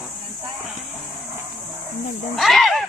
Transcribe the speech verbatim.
Nagdansa.